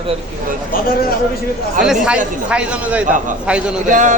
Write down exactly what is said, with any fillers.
size অনুযায়ী দাম, size অনুযায়ী